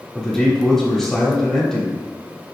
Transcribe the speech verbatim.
But the deep woods were silent and empty.